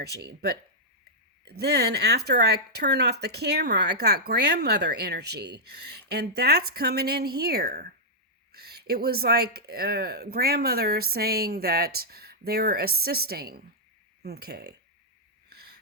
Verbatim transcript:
energy. But then after I turn off the camera, I got grandmother energy, and that's coming in here. It was like uh, grandmother saying that they were assisting. Okay.